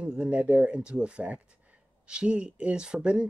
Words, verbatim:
the neder into effect, she is forbidden